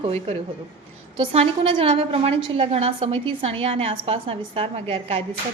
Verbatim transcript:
ગોએ કર્યો હતો। તો સ્થાનિકોના જણાવ્યા પ્રમાણે છેલ્લા ઘણા સમયથી સણિયા અને આસપાસના વિસ્તારમાં ગેરકાયદેસર